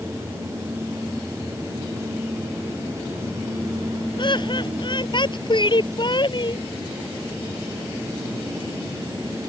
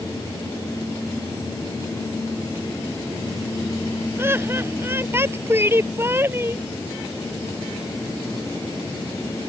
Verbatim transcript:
That's pretty funny.